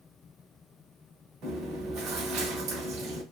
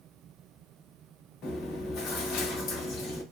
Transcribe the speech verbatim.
(no speech)